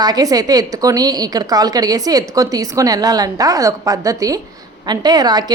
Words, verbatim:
రాకేష్ అయితే ఎత్తుకొని ఇక్కడ కాలు కడిగేసి ఎత్తుకొని తీసుకొని వెళ్ళాలంట, అదొక పద్ధతి. అంటే రాకేష్